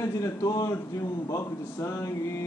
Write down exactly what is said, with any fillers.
Diretor de um banco de sangue